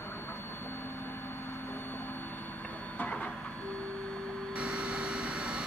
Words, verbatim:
(no speech)